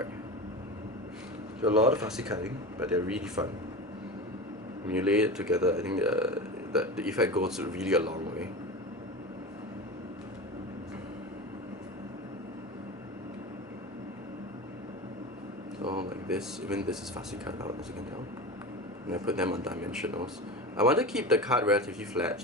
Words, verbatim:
A lot of fussy cutting, but they're really fun. When you lay it together, I think uh, that the effect goes really a long way. So like this, even this is fussy cut out, as you can tell. And I put them on dimensionals. I want to keep the card relatively flat.